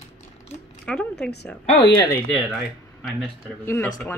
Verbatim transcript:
I don't think so. Oh yeah, they did. I I missed it. It was you missed one.